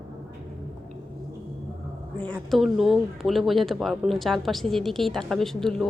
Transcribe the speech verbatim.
এত লোক বলে বোঝাতে পারবো না, চারপাশে যেদিকেই তাকাবে শুধু লোক।